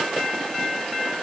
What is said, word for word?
(no speech)